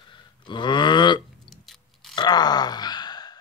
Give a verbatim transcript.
Uh, ah.